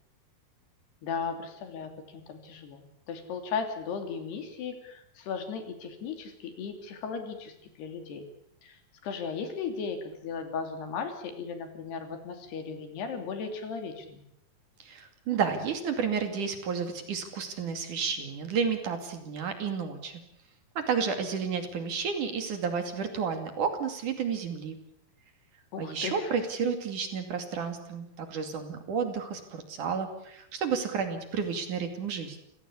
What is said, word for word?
Да, представляю, каким там тяжело. То есть, получается, долгие миссии сложны и технически, и психологически для людей. Скажи, а есть ли идеи, как сделать базу на Марсе или, например, в атмосфере Венеры более человечной? Да, есть, например, идея использовать искусственное освещение для имитации дня и ночи, а также озеленять помещения и создавать виртуальные окна с видами Земли. А Ух ты! еще проектируют личное пространство, также зоны отдыха, спортзала, чтобы сохранить привычный ритм жизни.